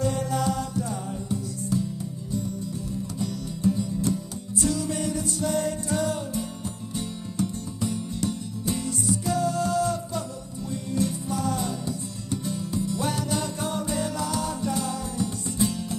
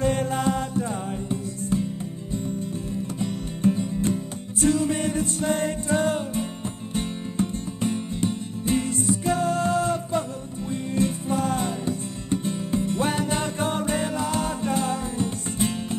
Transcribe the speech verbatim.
เวลาใด Two minutes later discovered we fly when a gorilla dies